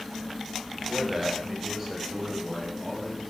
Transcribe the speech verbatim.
For that, it is a total boy already.